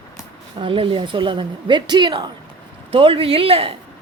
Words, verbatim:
அல்லேலூயா சொல்லாதங்க. வெற்றியினால், தோல்வி இல்லை.